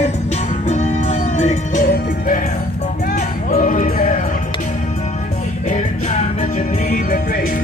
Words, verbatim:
Big fucking band. Oh yeah. Anytime that you need me, baby.